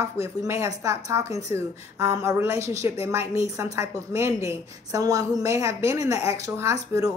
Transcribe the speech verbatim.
off with. We may have stopped talking to, um, a relationship that might need some type of mending, someone who may have been in the actual hospital